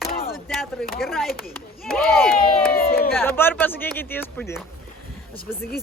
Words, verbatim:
Teatrui, Giraitei. Dabar pasakyk į įspūdį. Aš pasakysiu